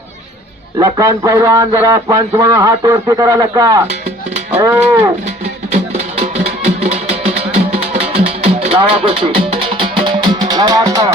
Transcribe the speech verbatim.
लखन पैलवान जरा पंच म्हणून हात वरती करा लखा. हो लावा गोष्टी लावा.